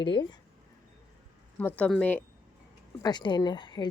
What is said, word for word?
ಮತ್ತೊಮ್ಮೆ ಪ್ರಶ್ನೆಯನ್ನು ಹೇಳ್ತೀನಿ.